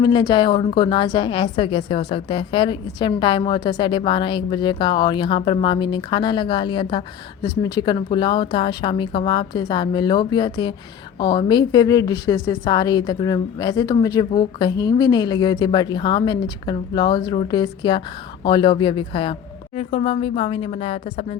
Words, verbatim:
मिलने जाए और उनको ना जाए, ऐसा कैसे हो सकता है। खैर इस टाइम टाइम होता है साढ़े बारह एक बजे का और यहाँ पर मामी ने खाना लगा लिया था जिसमें चिकन पुलाव था, शामी कबाब थे, साथ में लोबिया थे और मेरी फेवरेट डिशेस थे सारे तकरीबन। वैसे तो मुझे भूख कहीं भी नहीं लगी हुई थी बट यहाँ मैंने चिकन पुलाव ज़रूर टेस्ट किया और लोबिया भी खाया। फिर कुरमा भी मामी ने बनाया था, सबने